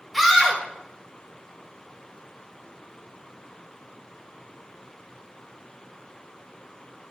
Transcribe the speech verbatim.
(no speech)